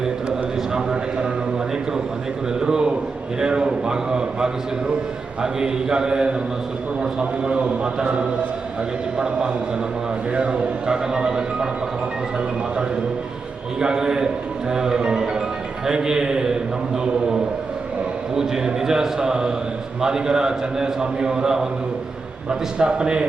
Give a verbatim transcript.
ಕ್ಷೇತ್ರದಲ್ಲಿ ಶ್ಯಾಮ್ ನಾಟೇಕರವರು ಅನೇಕರು ಅನೇಕರು ಎಲ್ಲರೂ ಹಿರಿಯರು ಭಾಗ ಭಾಗಿಸಿದರು. ಹಾಗೆ ಈಗಾಗಲೇ ನಮ್ಮ ಸುಬ್ರಹ್ಮಣ್ಯ ಸ್ವಾಮಿಗಳು ಮಾತಾಡಿದರು. ಹಾಗೆ ತಿಪ್ಪಣ್ಣಪ್ಪ ನಮ್ಮ ಗೆಳೆಯರು ಕಾಕನವರಾದ ತಿಪ್ಪಣ್ಣಪ್ಪ ಕಮಲಪ್ಪ ಸಾಹೇಬರು ಮಾತಾಡಿದರು. ಈಗಾಗಲೇ ಹೇಗೆ ನಮ್ಮದು ಪೂಜೆ ನಿಜ ಸ ಮಾದಿಗರ ಚೆನ್ನಯ್ಯ ಸ್ವಾಮಿಯವರ ಒಂದು ಪ್ರತಿಷ್ಠಾಪನೆ